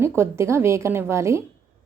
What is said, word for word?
కొద్దిగా వేగనివ్వాలి.